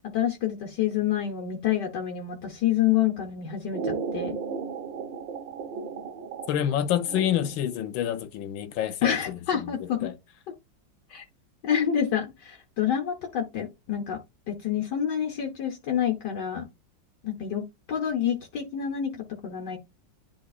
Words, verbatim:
新しく出たシーズンナインを見たいがためにまたシーズンワンから見始めちゃって、それまた次のシーズン出た時に見返すやつですよね、絶対。なんでさ、ドラマとかってなんか別にそんなに集中してないから、なんかよっぽど劇的な何かとかがない